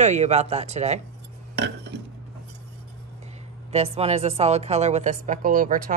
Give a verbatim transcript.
Show you about that today. This one is a solid color with a speckle over top.